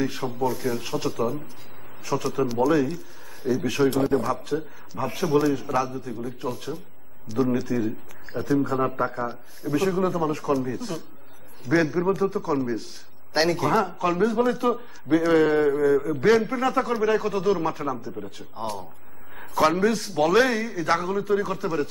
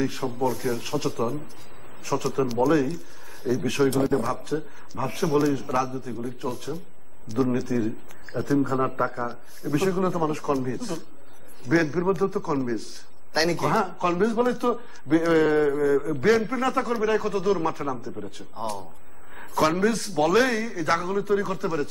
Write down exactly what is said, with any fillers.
এই সম্পর্কে সচেতন সচেতন বলেই এই বিষয়গুলি ভাবছে ভাবছে বলেই রাজনীতিগুলি চলছে। দুর্নীতির এতিমখানার টাকা এই বিষয়গুলো তো মানুষ কনভিন্স, বিএনপির মধ্যেও তো কনভিন্স, তাই নাকি? হ্যাঁ, কনভিন্স বলেই তো বিএনপির নেতা কর্মীরাই কত দূর মাঠে নামতে পেরেছে, কনভিন্স বলেই এই জায়গাগুলি তৈরি করতে পেরেছে।